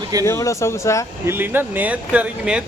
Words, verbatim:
இது எவ்வளோ சொகுசா இல்லை இன்னும் நேற்று இறங்கி நேற்று